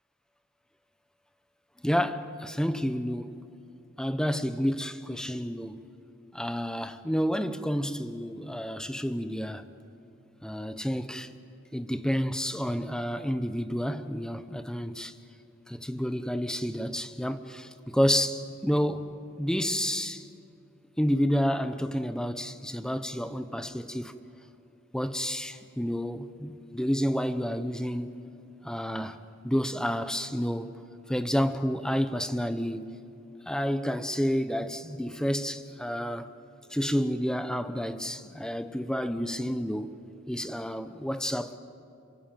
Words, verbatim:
Yeah, thank you. No, uh, that's a great question. No, uh, you know, when it comes to uh, social media, uh, I think it depends on uh, individual. Yeah, I can't categorically say that. Yeah, because you know this individual I'm talking about is about your own perspective, what you know the reason why you are using uh, those apps. You know, for example, I personally I can say that the first uh, social media app that I prefer using, you know, is uh, WhatsApp.